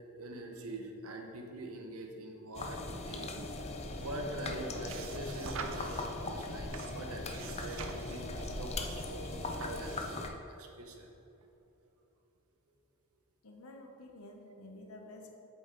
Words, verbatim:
energies and deeply engage in what what drives the expression without offline, but at the same purpose rather than expression. In my opinion, maybe the best